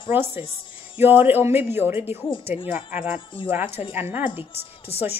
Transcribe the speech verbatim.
process. You're, or maybe you're already hooked and you are, you are actually an addict to social